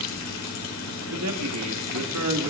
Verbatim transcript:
Good evening. Return